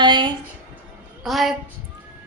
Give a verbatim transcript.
Bye. Bye.